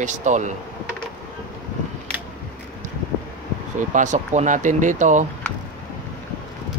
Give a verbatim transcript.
pistol. So ipasok po natin dito.